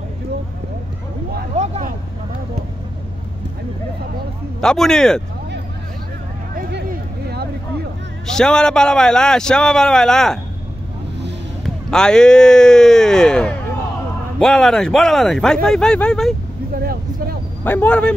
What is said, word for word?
Tá bonito. Chama ela para vai lá, chama para vai lá. Aê! Bora, Laranja, bora, Laranja. Vai, vai, vai, vai, vai. Vai embora, vai embora.